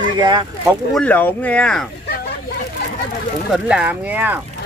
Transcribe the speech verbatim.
Ra không có quýnh lộn nghe, cũng thỉnh làm nghe.